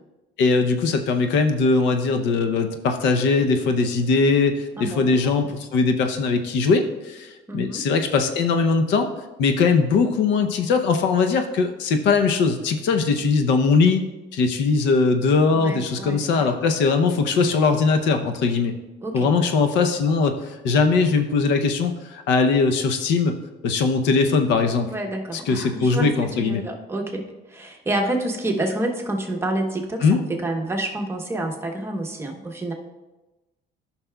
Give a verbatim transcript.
Et heu, du coup, ça te permet quand même de on va dire de, bah, de partager des fois des idées, des fois des Ouais. gens pour trouver des personnes avec qui jouer. Mmh Mais mh. c'est vrai que je passe énormément de temps, mais quand même beaucoup moins que TikTok. Enfin, on va dire que c'est pas la même chose. TikTok, je l'utilise dans mon lit, je l'utilise, heu, dehors, des Ouais, choses comme ouais. ça. Alors que là, c'est vraiment, faut que je sois «sur l'ordinateur» entre guillemets. Faut OK. vraiment que je sois en face, sinon, heu, jamais je vais me poser la question à aller, heu, sur Steam, heu, sur mon téléphone, par exemple. Ouais, Parce d'accord. que c'est pour Je vois «jouer» ce quoi, que entre tu veux guillemets. dire. OK. Et après tout ce qui est parce qu'en fait, quand tu me parlais de TikTok, ça me Mmh. fait quand même vachement penser à Instagram aussi, hein, au final.